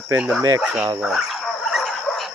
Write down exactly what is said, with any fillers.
in the mix, although.